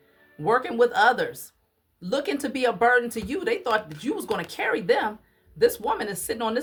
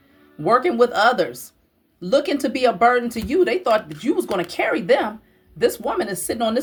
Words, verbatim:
working with others, looking to be a burden to you. They thought that you was going to carry them. This woman is sitting on this